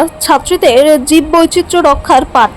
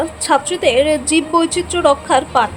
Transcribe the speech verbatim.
ছাত্রীদের জীববৈচিত্র্য রক্ষার পাঠ